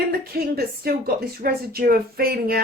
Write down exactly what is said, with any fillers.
in the king, but still got this residue of feeling out.